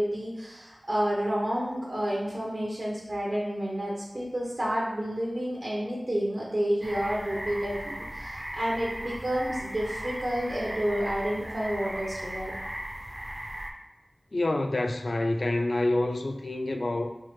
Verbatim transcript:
the uh, wrong uh, information spread in minutes. People start believing anything they hear repeatedly, and it becomes difficult uh, to identify what is real. Yeah, that's right. And I also think about